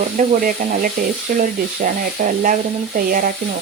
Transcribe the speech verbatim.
ചോറിൻ്റെ കൂടെയൊക്കെ നല്ല ടേസ്റ്റുള്ളൊരു ഡിഷാണ് കേട്ടോ. എല്ലാവരും ഒന്ന് തയ്യാറാക്കി നോക്കുക.